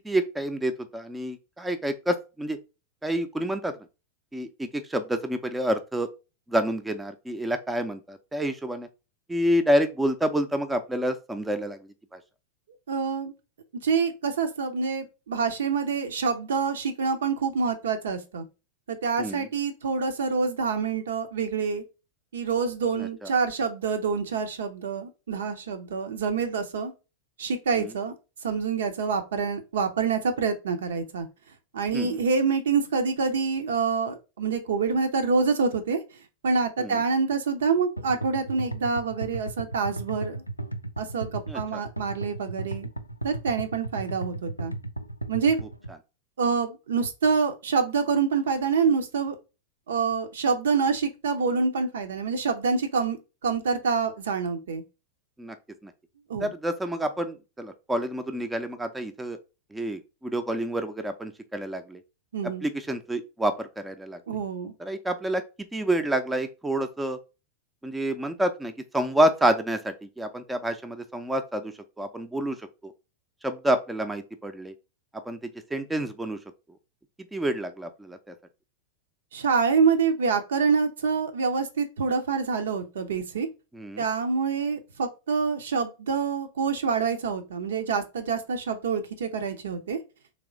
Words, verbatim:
किती एक टाइम देत होता आणि काय काय कस म्हणजे काही कोणी म्हणतात ना की एक एक शब्दाचा मी पहिले अर्थ जाणून घेणार की याला काय म्हणतात त्या हिशोबाने की डायरेक्ट बोलता बोलता मग आपल्याला समजायला लागली ती भाषा. अ, जे कसं असतं म्हणजे भाषेमध्ये शब्द शिकणं पण खूप महत्त्वाचं असतं. तर हम्म. त्यासाठी थोडंसं रोज दहा मिनिटं वेगळे, की रोज अच्छा. दोन चार शब्द, दोन चार शब्द, दहा शब्द जमेल तसं हम्म. शिकायचं, समजून घ्यायचं, वापरा वापरण्याचा प्रयत्न करायचा. आणि हम्म. हे मीटिंग्स कधी-कधी अ, म्हणजे कोविडमध्ये तर रोजच होत होते. पण आता हम्म. त्यानंतर सुद्धा मग आठवड्यातून एकदा वगैरे असं तासभर असं गप्पा मा अच्छा. मारले वगैरे, तर त्याने पण फायदा होत होता. म्हणजे खूप छान. अ, नुसतं शब्द करून पण फायदा नाही, नुसतं अ, शब्द न शिकता बोलून पण फायदा नाही. म्हणजे शब्दांची कम कमतरता जाणवते. नक्कीच, नक्की. हो. तर जसं मग आपण चला कॉलेजमधून निघाले, मग आता इथं हे व्हिडिओ कॉलिंगवर वगैरे आपण शिकायला लागले. हं. ॲप्लिकेशनचा वापर करायला लागले. हो. तर एक आपल्याला किती वेळ लागला एक थोडंसं म्हणजे म्हणतात ना, की संवाद साधण्यासाठी, की आपण त्या भाषेमध्ये संवाद साधू शकतो, आपण बोलू शकतो. शब्द आपल्याला माहिती पडले. आपण त्याचे सेंटेन्स बनवू शकतो. किती वेळ लागला आपल्याला त्यासाठी? शाळेमध्ये व्याकरणाचं व्यवस्थित थोडंफार झालं होतं बेसिक. हं. त्यामुळे फक्त शब्दकोश वाढवायचा होता. म्हणजे जास्तीत जास्त शब्द ओळखीचे करायचे होते.